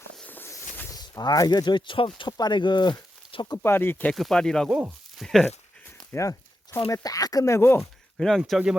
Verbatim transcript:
아, 이거 저희 첫, 첫발에 그, 첫 끝발이 개끝발이라고. 그냥 처음에 딱 끝내고, 그냥 저기 뭐